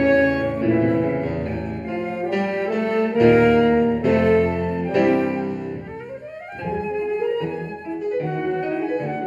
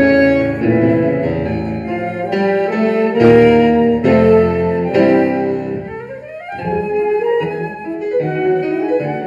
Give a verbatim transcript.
(no speech)